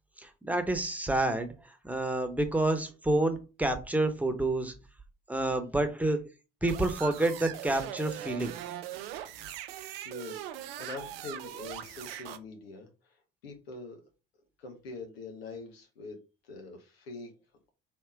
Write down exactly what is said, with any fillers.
That is sad uh, because phone capture photos, uh, but uh, people forget the capture feeling. Yes, another thing is social media. People compare their lives with uh, fake